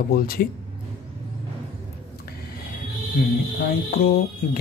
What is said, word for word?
বলছি মাইক্রো